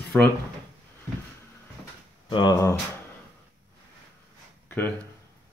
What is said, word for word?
front. Uh, okay,